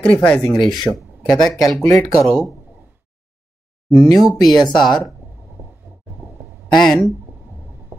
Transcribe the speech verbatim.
sacrificing ratio कहता है calculate करो new P S R and